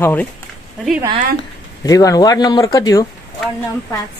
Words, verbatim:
रिबान रिबान ward number कति हो? Ward number पाँच।